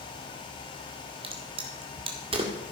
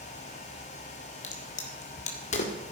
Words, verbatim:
(no speech)